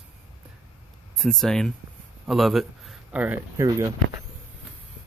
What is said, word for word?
It's insane. I love it. All right, here we go.